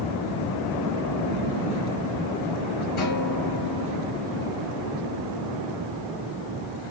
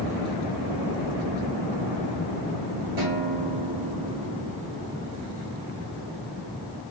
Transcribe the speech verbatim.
(no speech)